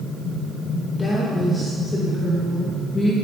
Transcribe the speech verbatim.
That was, said the colonel, we